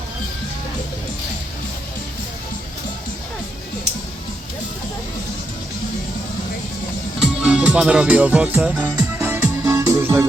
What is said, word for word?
Tu pan robi owoce różnego